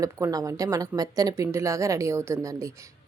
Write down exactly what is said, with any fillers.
కలుపుకున్నామంటే మనకు మెత్తని పిండిలాగా రెడీ అవుతుందండి.